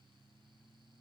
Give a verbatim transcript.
(no speech)